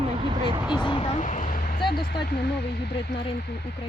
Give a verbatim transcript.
Гібрид Ізіда. Це достатньо новий гібрид на ринку України.